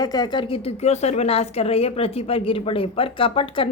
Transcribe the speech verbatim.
कहकर कि तू क्यों सर्वनाश कर रही है, पृथ्वी पर गिर पड़े। पर कपट करने